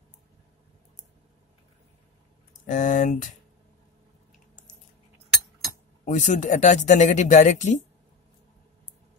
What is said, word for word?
and we should attach the negative directly.